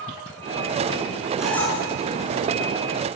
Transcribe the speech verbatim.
(no speech)